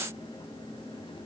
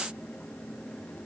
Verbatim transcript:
(no speech)